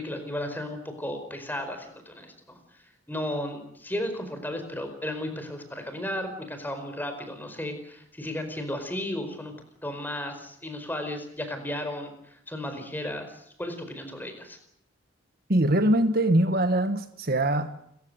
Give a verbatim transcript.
películas iban a ser un poco pesadas, siéndote honesto. No, sí eran confortables, pero eran muy pesadas para caminar, me cansaba muy rápido. No sé si sigan siendo así o son un poquito más inusuales, ya cambiaron, son más ligeras. ¿Cuál es tu opinión sobre ellas? Y realmente New Balance se ha